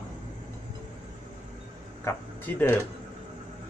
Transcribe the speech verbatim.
กลับที่เดิม